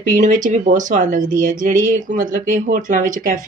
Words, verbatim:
ਪੀਣ ਵਿੱਚ ਵੀ ਬਹੁਤ ਸਵਾਦ ਲੱਗਦੀ ਹੈ, ਜਿਹੜੀ ਮਤਲਬ ਕਿ ਹੋਟਲਾਂ ਵਿੱਚ ਕੈਫੇ